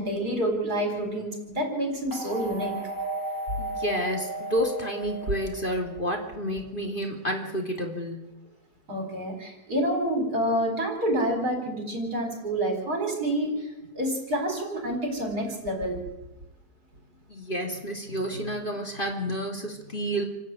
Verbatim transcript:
daily ro- life routines that makes him so unique. Yes, those tiny quirks are what make me him unforgettable. Okay, you know, uh, time to dive back into Chintan's school life. Honestly, his classroom antics are next level. Yes, Miss Yoshinaga must have nerves of steel.